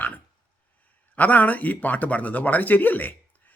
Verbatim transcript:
ആണ്. അതാണ് ഈ പാട്ട് പാടുന്നത്. വളരെ ശരിയല്ലേ?